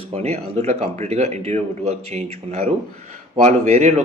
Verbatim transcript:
చేసుకొని అందులో కంప్లీట్గా ఇంటీరియర్ వుడ్ వర్క్ చేయించుకున్నారు. వాళ్ళు వేరే